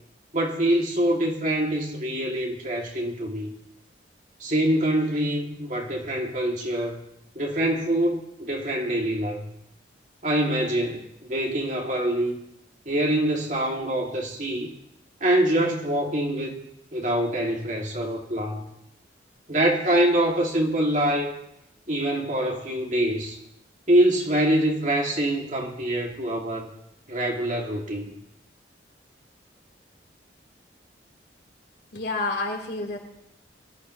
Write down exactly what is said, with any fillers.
but feels so different is really interesting to me. Same country, but different culture, different food, different daily life. I imagine waking up early, hearing the sound of the sea, and just walking with without any pressure or plan. That kind of a simple life, even for a few days, feels very refreshing compared to our regular routine. Yeah, I feel that